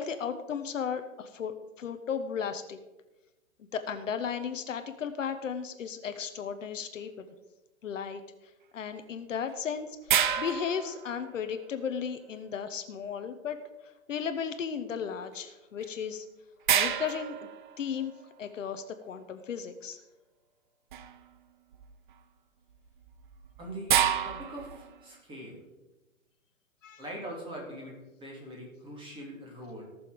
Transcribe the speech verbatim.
the outcomes are a pho- photoblastic. The underlying statistical patterns is extraordinarily stable. Light, and in that sense, behaves unpredictably in the small but reliability in the large, which is a recurring theme across the quantum physics. On the topic of scale, light also, I believe, it plays a very crucial role